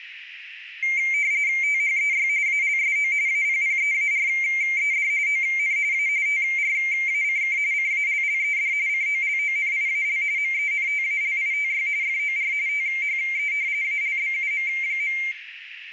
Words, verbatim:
(no speech)